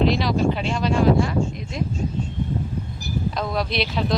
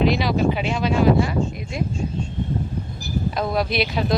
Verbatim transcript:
ना ओकर खड़े हवन हवन हा ये दे और अभी एक हर दो